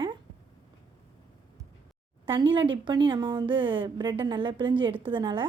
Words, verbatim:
தண்ணியில் டிப் பண்ணி நம்ம வந்து ப்ரெட்டை நல்லா பிழிஞ்சு எடுத்ததுனால